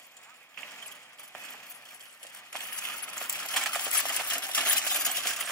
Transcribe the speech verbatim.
(no speech)